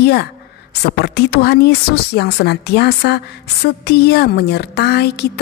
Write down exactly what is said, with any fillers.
Ya, seperti Tuhan Yesus yang senantiasa setia menyertai kita.